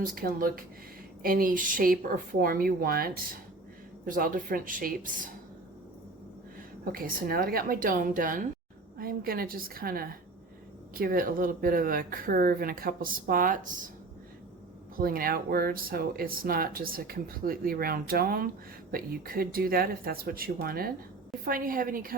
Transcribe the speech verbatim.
can look any shape or form you want. There's all different shapes. Okay, so now that I got my dome done, I'm gonna just kind of give it a little bit of a curve in a couple spots, pulling it outward so it's not just a completely round dome, but you could do that if that's what you wanted. If you find you have any kind